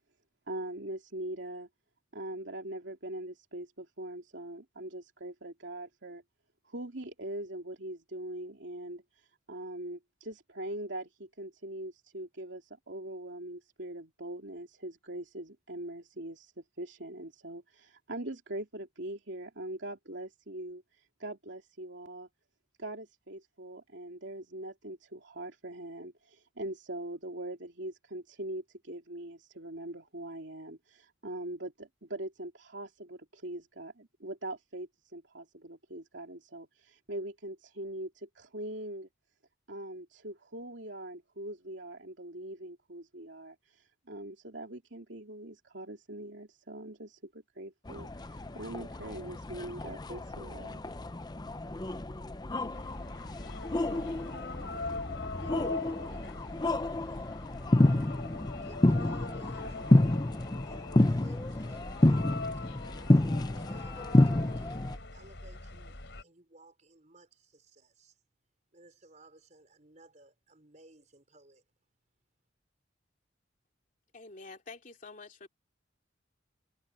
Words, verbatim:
um, Miss Nita, um, but I've never been in this space before, and so I'm just grateful to God for who He is and what He's doing, and um, just praying that He continues to give us an overwhelming spirit of boldness. His grace and mercy is sufficient, and so I'm just grateful to be here. Um, God bless you. God bless you all. God is faithful, and there is nothing too hard for Him. And so the word that He's continued to give me is to remember who I am. Um, but the, but it's impossible to please God. Without faith, it's impossible to please God. And so may we continue to cling um, to who we are and whose we are, and believing whose we are, um, so that we can be who He's called us in the earth. So I'm just super grateful. I'm going to pray this morning. God bless you. And you walk in much success. Minister Robinson, another amazing poet. Amen. Thank you so much for